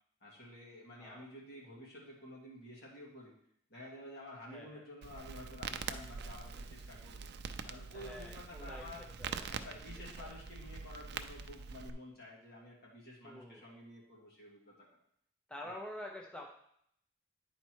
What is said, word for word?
আসলে মানে আমি হ্যাঁ। যদি ভবিষ্যতে কোনদিন বিয়ে-শাদিও করি, দেখা যাবে যে আমার হ্যাঁ, হানিমুনের হ্যাঁ। জন্য আমি হয়তো রাজস্থান বা যাওয়ার চেষ্টা করব। কারণ ওই হ্যাঁ, অভিজ্ঞতাটা খুলনায় আমার থাকতে হবে। একটা বিশেষ মানুষকে নিয়ে করার জন্য খুব মানে মন চায় যে আমি একটা বিশেষ মানুষকে হুম। সঙ্গে নিয়ে করব সেই অভিজ্ঞতাটা। তার হুম।